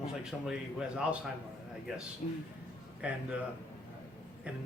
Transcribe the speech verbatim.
Almost like somebody who has Alzheimer's, I guess. Mm-hmm. And uh, and